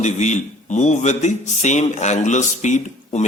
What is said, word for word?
the wheel move with the same angular speed omega.